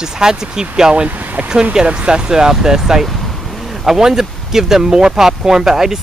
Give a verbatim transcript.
Just had to keep going. I couldn't get obsessed about this. I, I wanted to give them more popcorn, but I just